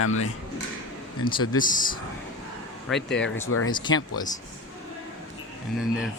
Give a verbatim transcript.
family. And so this right there is where his camp was. And then the